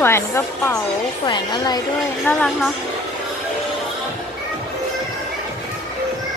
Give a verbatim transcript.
แขวนกระเป๋าแขวนอะไรด้วยน่ารักเนาะ